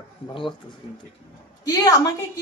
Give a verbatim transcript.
ভালো লাগতেছে কিন্তু কি আমাকে